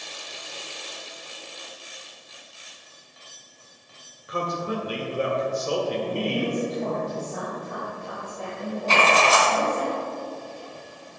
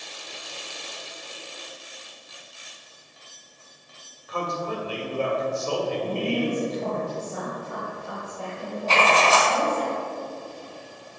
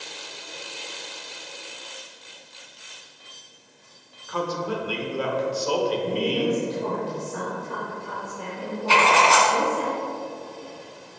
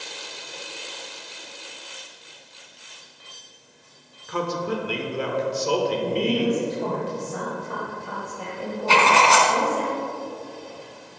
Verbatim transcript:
Consequently, without consulting me, Most tourists uh, 他他 spend anywhere from twenty cents